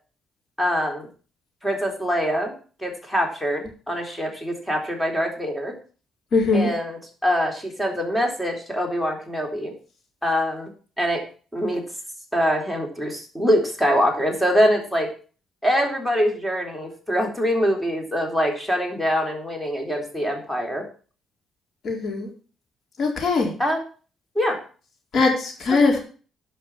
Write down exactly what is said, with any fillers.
um, Princess Leia gets captured on a ship. She gets captured by Darth Vader. Mm-hmm. And uh, she sends a message to Obi-Wan Kenobi. Um, and it meets uh, him through Luke Skywalker. And so then it's like everybody's journey throughout three movies of like shutting down and winning against the Empire. Mm-hmm. Okay. Um, yeah. That's kind of